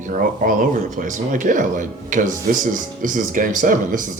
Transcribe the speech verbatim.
You're all, all over the place. I'm like, yeah, like, because this is this is game seven. This is